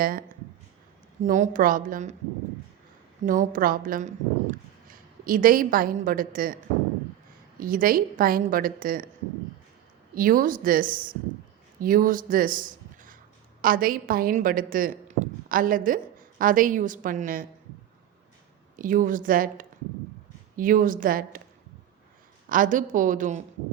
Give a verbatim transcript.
No problem, no problem. இதை பயன்படுத்து, இதை பயன்படுத்து. Use this, use this. அதை பயன்படுத்து அல்லது அதை யூஸ் பண்ணு. Use that, use that. அது போதும்,